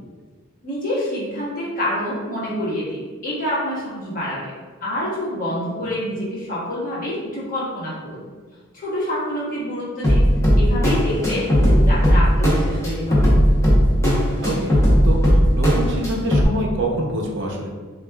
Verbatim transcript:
নিজের সিদ্ধান্তের কারণ মনে করিয়ে দিন, এটা আপনার সাহস বাড়াবে। আর চোখ বন্ধ করে নিজেকে সফলভাবে একটু কল্পনা করুন। ছোট সাফল্যকে গুরুত্ব দিন। এভাবেই দেখবেন যে আপনার আত্মবিশ্বাস বেড়ে যাবে। তো নতুন সিদ্ধান্তের সময় কখন বুঝবো আসলে